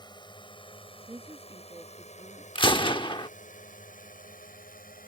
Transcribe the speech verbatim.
This is equal to bird.